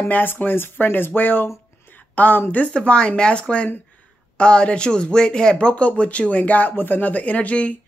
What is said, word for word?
masculine's friend as well. Um, this divine masculine uh, that you was with had broke up with you and got with another energy.